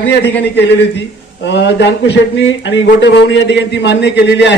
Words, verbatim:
या ठिकाणी केलेली होती. जानकू शेटणी आणि गोटे भाऊनी या ठिकाणी ती मान्य केलेली आहे.